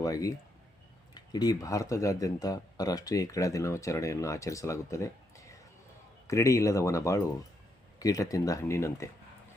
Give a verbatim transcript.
ವಾಗಿ ಇಡೀ ಭಾರತದಾದ್ಯಂತ ರಾಷ್ಟ್ರೀಯ ಕ್ರೀಡಾ ದಿನಾಚರಣೆಯನ್ನು ಆಚರಿಸಲಾಗುತ್ತದೆ. ಕ್ರೀಡೆ ಇಲ್ಲದವನ ಬಾಳು ಕೀಟ ತಿಂದ ಹಣ್ಣಿನಂತೆ.